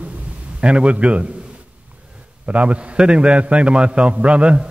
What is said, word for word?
and it was good. But I was sitting there saying to myself, brother,